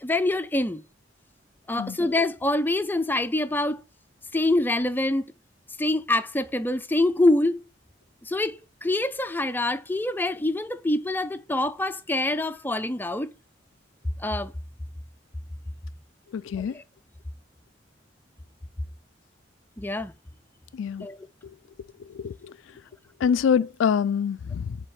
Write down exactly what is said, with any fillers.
when you're in. Uh, so there's always anxiety about staying relevant, staying acceptable, staying cool. So it creates a hierarchy where even the people at the top are scared of falling out. Uh, Okay. yeah. Yeah. And so, um,